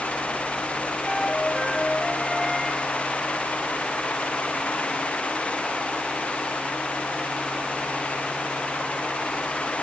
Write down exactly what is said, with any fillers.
(no speech)